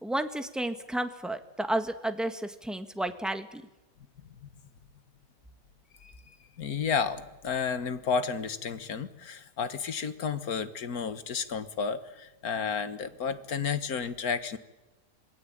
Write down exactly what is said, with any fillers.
One sustains comfort, the other other sustains vitality. Yeah, an important distinction. Artificial comfort removes discomfort, and but the natural interaction